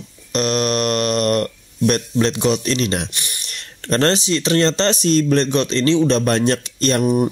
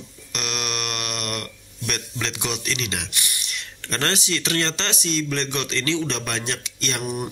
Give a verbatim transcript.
uh, Blade Gold ini. Nah, karena si ternyata si Blade Gold ini udah banyak yang